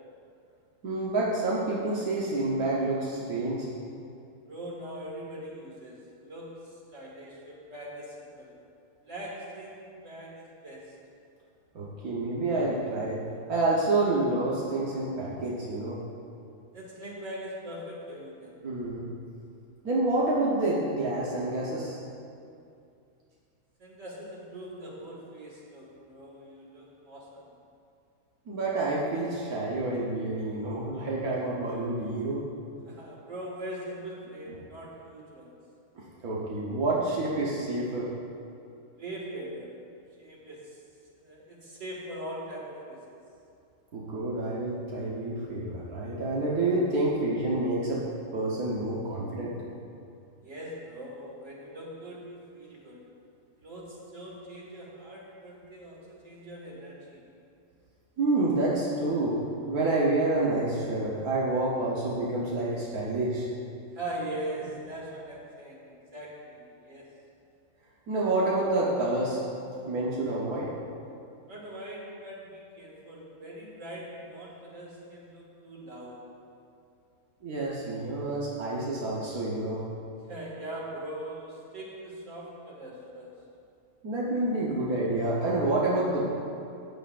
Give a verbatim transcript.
Mm, but some people say sitting back looks strange. Bro, now everybody uses. Looks stylish, your back is simple. Black sling bag is best. Okay, maybe I'll try. I also lost things in package, you know. Then sling bag is perfect for you then. Mm. Then what about the glass sunglasses? Sunglasses improve the whole face look, bro. You look awesome. But I feel shy while wearing, you know, like I'm a Bollywood hero. Bro, wear simple frame, not huge ones. Okay, what shape is safer? Wayfarer shape is uh, it's safe for all type of faces. Good, I will try Wayfarer, right? And do you think fashion makes a person more confident? Yes, bro. When you look good, you feel good. Clothes don't change your heart, but they also change your energy. Hmm, that's true. When I wear a nice shirt, I walk also becomes like stylish. Ah, yes, that's what I'm saying. Exactly. Yes. Now, what about the colors men should avoid? Not avoid, but be careful. Very bright neon colors can look too loud. Yes, neons, ices also, you know. Yeah, bro. Stick to soft colors first. That will be good idea. And what about the